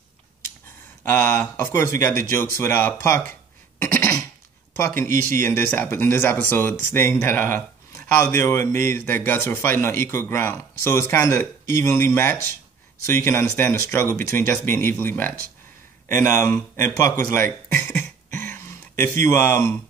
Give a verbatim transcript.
Uh, of course, we got the jokes with uh, Puck, Puck and Ishii in this ep- in this episode, saying that uh, how they were amazed that Guts were fighting on equal ground. So it's kind of evenly matched, so you can understand the struggle between just being evenly matched. And um, and Puck was like, if you um,